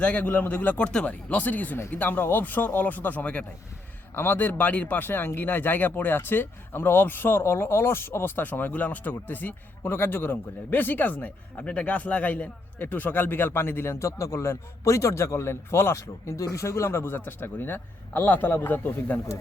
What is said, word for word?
জায়গাগুলোর মধ্যে এগুলো করতে পারি, লসের কিছু নাই, কিন্তু আমরা অবসর অলসতার সময় কাটাই। আমাদের বাড়ির পাশে আঙ্গিনায় জায়গা পড়ে আছে, আমরা অবসর অলস অবস্থায় সময়গুলো নষ্ট করতেছি, কোনো কার্যক্রম করি না। বেশি কাজ নাই, আপনি একটা গাছ লাগাইলেন, একটু সকাল বিকাল পানি দিলেন, যত্ন করলেন, পরিচর্যা করলেন, ফল আসলো, কিন্তু এই বিষয়গুলো আমরা বোঝার চেষ্টা করি না। আল্লাহ তাআলা বোঝার তৌফিক দান করুন।